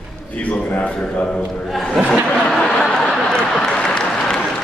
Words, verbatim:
If he's looking after it, God knows where he is.